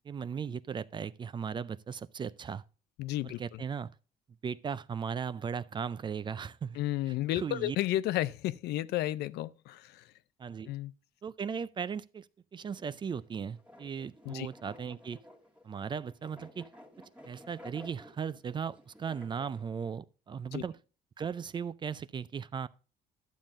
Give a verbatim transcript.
के मन में ये तो रहता है कि हमारा बच्चा सबसे अच्छा जी, और कहते बिल्कुल। हैं ना, बेटा हमारा बड़ा काम करेगा। हुँ, तो बिल्कुल, ये बिल्कुल, ये तो है ही ये तो है ही देखो। हाँ जी, हुँ, तो कहीं न कहीं पेरेंट्स की एक्सपेक्टेशंस ऐसी ही होती हैं कि जी। वो चाहते हैं कि हमारा बच्चा मतलब कि कुछ ऐसा करे कि हर जगह उसका नाम हो, अ, जी, मतलब गर्व से वो कह सकें कि हाँ